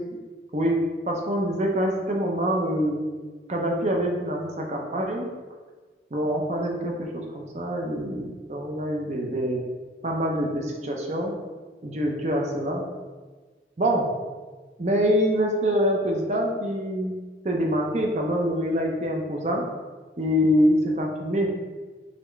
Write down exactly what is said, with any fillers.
Oui, parce qu'on disait qu'à un certain moment, euh, Kadhafi avait financé sa campagne. Bon, on parlait de quelque chose comme ça. Et donc, on a eu des, des- pas mal de, de situations dues, dues à cela. Bon, mais il reste un président qui s'est démarqué quand même. Il a été imposant et il s'est affirmé.